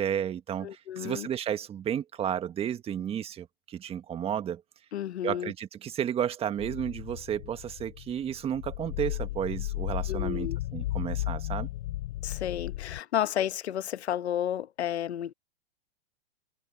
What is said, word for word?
É, então, se você Uhum. deixar isso bem claro desde o início, que te incomoda, eu Uhum. acredito que se ele gostar mesmo de você, possa ser que isso nunca aconteça após o relacionamento, Hum. assim, começar, sabe. Sei. Nossa, isso que você falou é mui